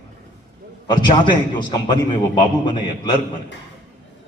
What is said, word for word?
और चाहते हैं कि उस कंपनी में वो बाबू बने या क्लर्क बने।